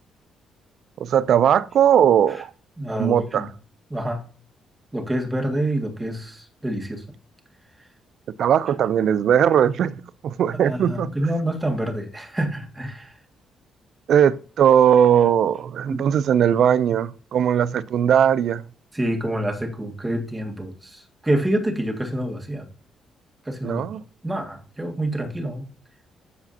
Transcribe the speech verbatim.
O sea, tabaco o Ah, mota. ajá. Lo que es verde y lo que es delicioso. El tabaco también es verde, pero Ah, bueno. que no, no es tan verde. Esto, entonces en el baño, como en la secundaria, Sí, como la secu, qué tiempos. Que fíjate que yo casi no lo hacía. Casi no. ¿no? Nada, yo muy tranquilo.